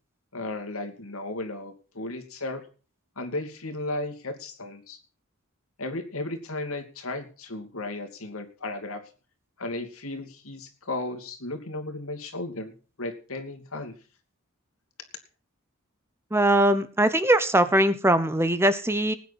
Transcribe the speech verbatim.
uh, like Nobel or Pulitzer, and they feel like headstones. Every every time I try to write a single paragraph, and I feel his ghost looking over my shoulder, red pen in hand. Well, I think you're suffering from legacy